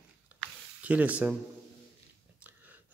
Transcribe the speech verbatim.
Kelesi